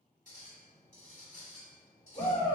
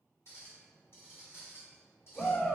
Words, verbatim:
(no speech)